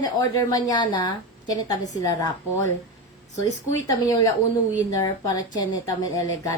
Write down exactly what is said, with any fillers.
Order mañana, tiene también sila raffle. So, iskuy también yung la uno winner para tiene también elegant.